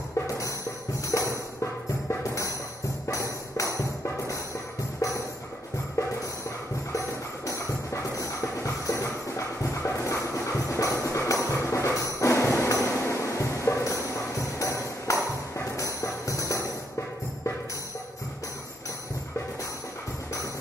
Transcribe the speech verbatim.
(no speech)